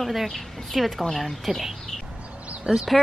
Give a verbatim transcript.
over there and see what's going on today. Those parrots